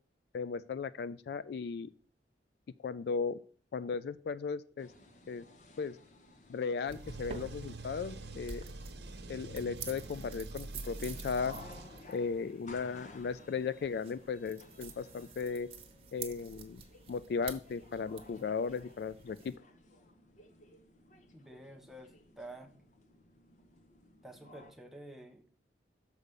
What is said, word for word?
te demuestran la cancha y, y cuando, cuando ese esfuerzo es, es, es, pues real, que se ven los resultados, eh, el, el hecho de compartir con tu propia hinchada eh, una, una estrella que ganen, pues es, es bastante eh, motivante para los jugadores y para sus equipos. Ve, o sea, está está súper chévere